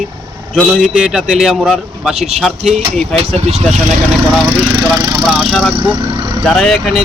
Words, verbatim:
জনহিতে এটা তেলিয়ামুড়ার বাসীর স্বার্থেই এই fire service station এখানে করা হবে। সুতরাং আমরা আশা রাখবো যারা এখানে